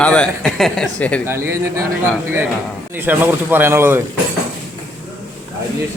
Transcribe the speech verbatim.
അതെ ശരി. അനീഷേട്ടനെ കുറിച്ച് പറയാനുള്ളത്